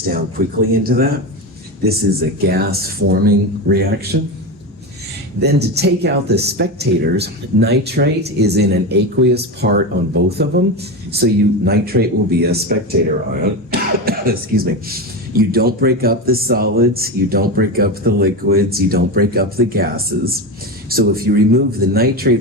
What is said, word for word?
down quickly into that. This is a gas forming reaction. Then to take out the spectators, nitrate is in an aqueous part on both of them. So you nitrate will be a spectator ion. Excuse me. You don't break up the solids, you don't break up the liquids, you don't break up the gases. So if you remove the nitrate